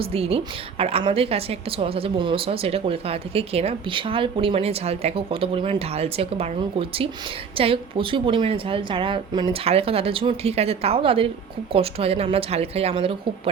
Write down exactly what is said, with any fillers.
দিইনি। আর আমাদের কাছে একটা সস আছে মোমো সস, যেটা কলকাতা থেকে কেনা, বিশাল পরিমাণে ঝাল, দেখো কত পরিমাণে ঢালছে, ওকে বারণ করছি। যাই হোক প্রচুর পরিমাণে ঝাল, যারা মানে ঝাল খায় তাদের জন্য ঠিক আছে, তাও তাদের খুব কষ্ট হয় যেন আমরা ঝাল খাই, আমাদেরও খুব